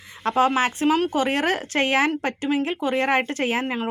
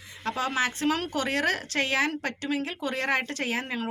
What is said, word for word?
അപ്പോൾ maximum courier ചെയ്യാൻ പറ്റുമെങ്കിൽ കൊറിയറായിട്ട് ചെയ്യാൻ ഞങ്ങൾ